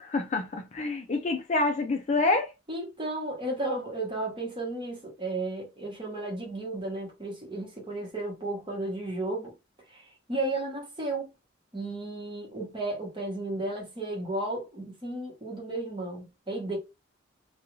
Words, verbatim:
E o que que você acha que isso é? Então, eu tava, eu tava pensando nisso. É, eu chamo ela de Guilda, né? Porque eles, eles se conheceram por causa de jogo. E aí ela nasceu. E o pé, o pezinho dela assim, é igual assim, o do meu irmão. É ide-